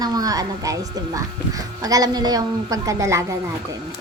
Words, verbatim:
ng mga ano guys, diba? Pag alam nila yung pagkadalaga natin.